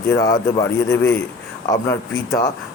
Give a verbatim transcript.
যে হাত বাড়িয়ে দেবে আপনার পিতা